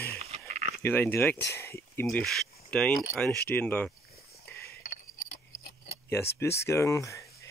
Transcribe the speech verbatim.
Hier ist ein direkt im Gestein einstehender Jaspisgang.